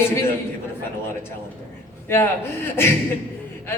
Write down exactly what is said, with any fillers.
See the people to find a lot of talent there. Yeah.